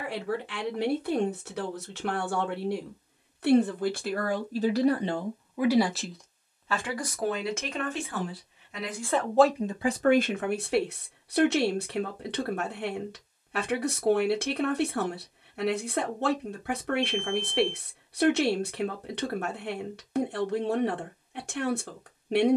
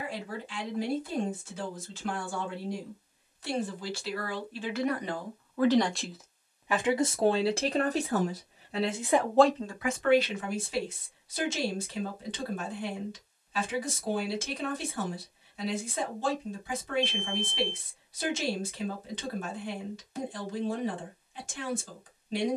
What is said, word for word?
Edward added many things to those which Myles already knew, things of which the Earl either did not know or did not choose. After Gascoyne had taken off his helmet, and as he sat wiping the perspiration from his face, Sir James came up and took him by the hand. After Gascoyne had taken off his helmet, and as he sat wiping the perspiration from his face, Sir James came up and took him by the hand, and elbowing one another, at townsfolk, men and